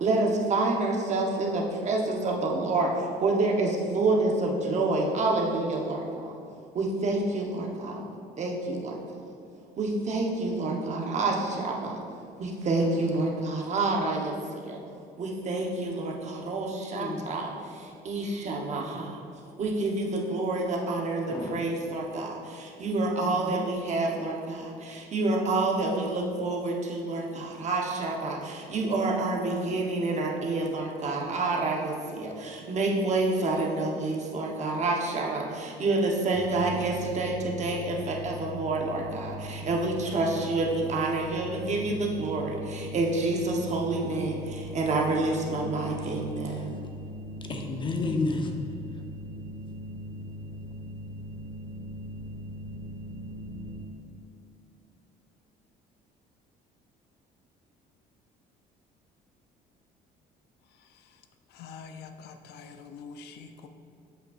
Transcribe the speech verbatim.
Let us find ourselves in the presence of the Lord, where there is fullness of joy. Hallelujah, Lord God. We thank you, Lord God. Thank you, Lord God. We thank you, Lord God. Ah, we thank you, Lord God. Ah, we thank you, Lord God. Oh, Shanta, Ishamaha. We give you the glory, the honor, and the praise, Lord God. You are all that we have, Lord God. You are all that we look forward to, Lord God. Ashama. You are our beginning and our end, Lord God. Arahasia. Make ways out of no ways, Lord God. Ashama. You are the same God yesterday, today, and forevermore, Lord God. And we trust you and we honor you and we give you the glory. In Jesus' holy name. And I release my mind. Amen. Amen. Amen.